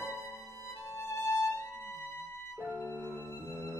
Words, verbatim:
(no speech)